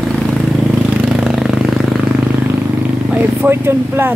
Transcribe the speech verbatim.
May Fortune Plus.